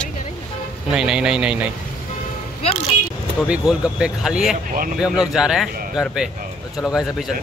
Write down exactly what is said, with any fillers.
नहीं नहीं नहीं नहीं नहीं तो भी गोलगप्पे खा लिए, अभी हम लोग जा रहे हैं घर पे। तो चलो गाइस अभी चल